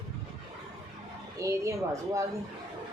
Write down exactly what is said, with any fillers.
ਇਹਦੀਆਂ ਬਾਜ਼ੂ ਆ ਗਈ।